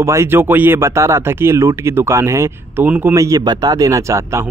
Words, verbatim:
तो भाई जो कोई ये बता रहा था कि ये लूट की दुकान है, तो उनको मैं ये बता देना चाहता हूँ